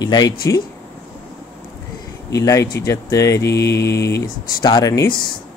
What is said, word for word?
इलायची, इलायची जतरी, स्टार अनीस,